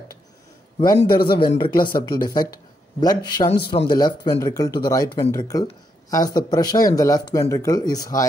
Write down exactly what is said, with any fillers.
When there is a ventricular septal defect, blood shunts from the left ventricle to the right ventricle as the pressure in the left ventricle is higher.